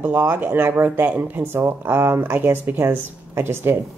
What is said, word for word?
blog, and I wrote that in pencil, um, I guess because I just did.